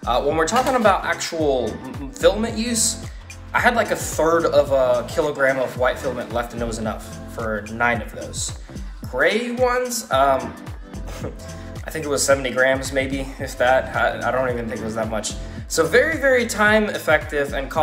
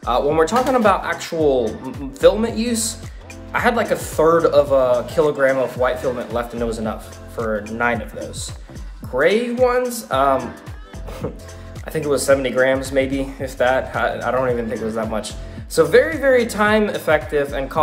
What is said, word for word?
Uh, when we're talking about actual filament use, I had like a third of a kilogram of white filament left, and it was enough for nine of those. Gray ones, um, I think it was seventy grams maybe, if that. I, I don't even think it was that much. So very, very time effective and cost